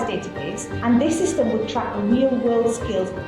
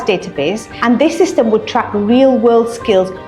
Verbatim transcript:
database, and this system would track real-world skills